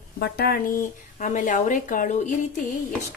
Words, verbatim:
ಬಟಾಣಿ, ಆಮೇಲೆ ಅವರೆಕಾಳು, ಈ ರೀತಿ ಎಷ್ಟು